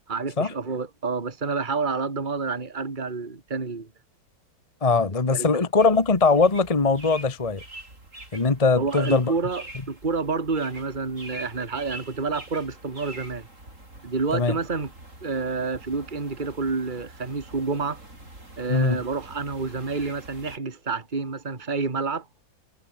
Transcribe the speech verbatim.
عارف مش صح؟ افور اه، بس انا بحاول على قد ما اقدر يعني ارجع ل- تاني ل- اه ده بس للمجال ده. الكوره ممكن تعوض لك الموضوع ده شويه، ان انت هو تفضل بقى. الكوره الكوره برضو يعني مثلا احنا الحقيقة يعني كنت بلعب كوره باستمرار زمان. دلوقتي تمام. مثلا آه، في الويك اند كده كل خميس وجمعه، آه، امم. بروح انا وزمايلي مثلا نحجز ساعتين مثلا في اي ملعب.